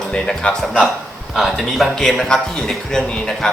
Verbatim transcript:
เลยนะครับสำหรับจะมีบางเกมนะครับที่อยู่ในเครื่องนี้นะครับ